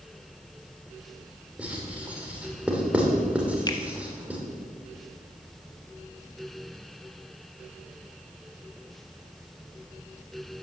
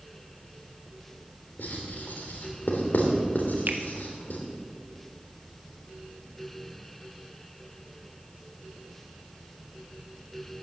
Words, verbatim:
(no speech)